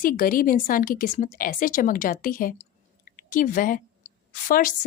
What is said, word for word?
किसी गरीब इंसान की किस्मत ऐसे चमक जाती है कि वह फर्श